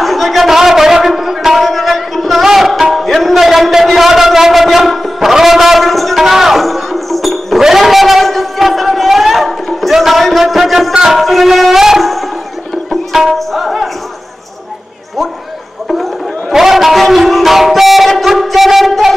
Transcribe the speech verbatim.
എന്ന ഗണ്ഡതിയാದ ദ്രൗപദ്യം പർവ്വതാവിളിക്കുന്ന ತುಚ್ಚನಂತೆ